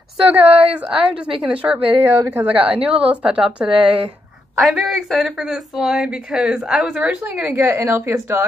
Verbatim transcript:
So guys, I'm just making this short video because I got a new Littlest Pet job today. I'm very excited for this one because I was originally going to get an L P S dog